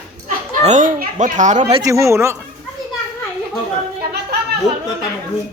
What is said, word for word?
เอ้าบ่ถาเนาะไผสิฮู้เนาะบุกตะตะหมกหุง